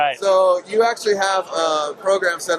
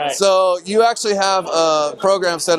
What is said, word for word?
Right. So you actually have a program set